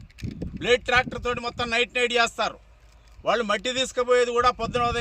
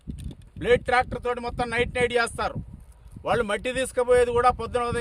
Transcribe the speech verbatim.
Blade tractor తోటి మొత్తం night night చేస్తారు. వాళ్ళు మట్టి తీసుకుపోయేది కూడా పొద్దున